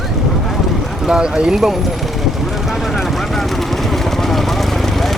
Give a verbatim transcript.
இன்பம்